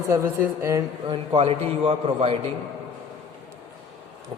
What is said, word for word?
services and, and quality you are providing.